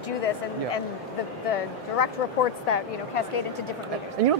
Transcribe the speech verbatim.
do this, and, yeah. and the, the direct reports that, you know, cascade into different leaders. And you know,